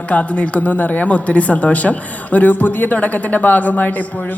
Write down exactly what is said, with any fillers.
കാത്തു നിൽക്കുന്നു എന്നറിയാം. ഒത്തിരി സന്തോഷം. ഒരു പുതിയ തുടക്കത്തിൻ്റെ ഭാഗമായിട്ട് എപ്പോഴും